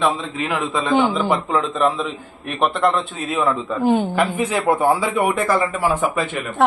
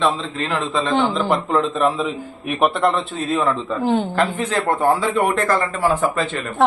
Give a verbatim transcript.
అందరు గ్రీన్ అడుగుతారు, లేదా అందరు పర్పుల్ అడుగుతారు, అందరు ఈ కొత్త కలర్ వచ్చింది ఇది అని అడుగుతారు. కన్ఫ్యూజ్ అయిపోతాం. అందరికి ఒకటే కలర్ అంటే మనం సప్లై చేయలేము.